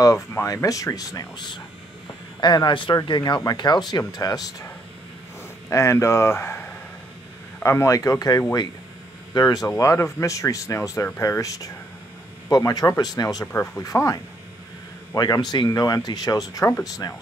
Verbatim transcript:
of my mystery snails. And I started getting out my calcium test, and uh, I'm like, okay, wait, there's a lot of mystery snails that are perished, but my trumpet snails are perfectly fine. Like, I'm seeing no empty shells of trumpet snails.